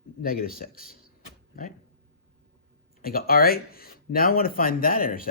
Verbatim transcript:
negative six, right? I go, all right, now I want to find that intersection.